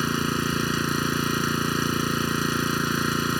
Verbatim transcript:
(no speech)